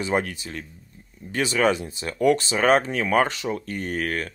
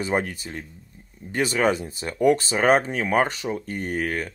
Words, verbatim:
производителей, без разницы, Окс, Рагни, Маршалл и